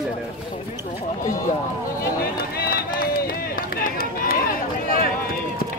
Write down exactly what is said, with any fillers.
哎呀！